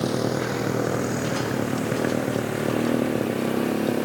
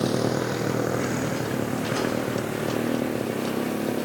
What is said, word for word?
(no speech)